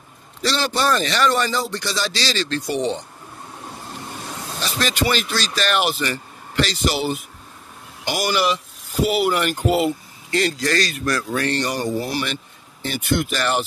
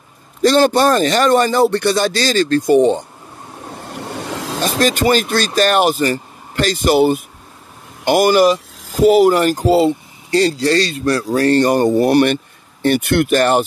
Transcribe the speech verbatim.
They're going to find it. How do I know? Because I did it before. I spent twenty-three thousand pesos on a quote-unquote engagement ring on a woman in two thousand.